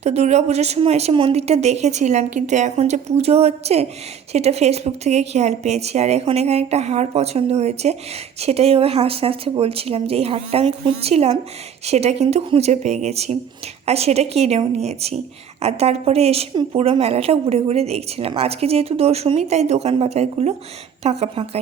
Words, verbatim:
তো দুর্গা পুজোর সময় এসে মন্দিরটা দেখেছিলাম, কিন্তু এখন যে পুজো হচ্ছে সেটা ফেসবুক থেকে খেয়াল পেয়েছি। আর এখন এখানে একটা হার পছন্দ হয়েছে, সেটাই ওকে হাসতে হাসতে বলছিলাম যে এই হারটা আমি খুঁজছিলাম, সেটা কিন্তু খুঁজে পেয়ে গেছি আর সেটা কিনেও নিয়েছি। আর তারপরে এসে পুরো মেলাটা ঘুরে ঘুরে দেখছিলাম। আজকে যেহেতু দশমী তাই দোকান বাজারগুলো ফাঁকা ফাঁকা।